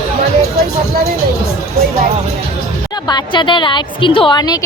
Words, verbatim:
মানে कोई मतलब ही नहीं है कोई बात नहीं। বাচ্চাদের রাইডস কিন্তু অনেক